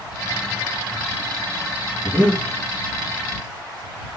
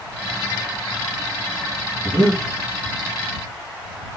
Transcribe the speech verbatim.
(no speech)